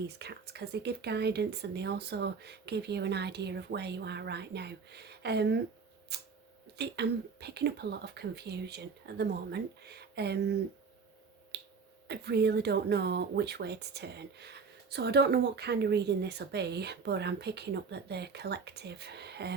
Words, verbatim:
these cards, because they give guidance and they also give you an idea of where you are right now. Um, the, I'm picking up a lot of confusion at the moment. Um, I really don't know which way to turn. So I don't know what kind of reading this will be, but I'm picking up that the collective um,